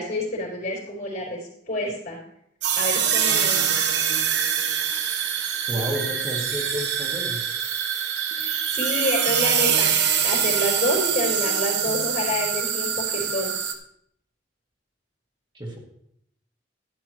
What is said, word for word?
Estoy esperando, ya es como la respuesta. A ver cómo es. Wow, ¿sacaste dos carreras? Sí, esa es la meta. Hacer las dos, terminar las dos, ojalá en el tiempo que son. ¿Qué fue?